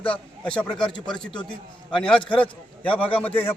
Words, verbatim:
अशा प्रकारची परिस्थिती होती आणि आज खरंच या भागामध्ये ह्या